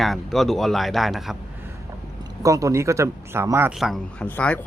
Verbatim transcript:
งานก็ดูออนไลน์ได้นะครับกล้องตัวนี้ก็จะสามารถสั่งหันซ้าย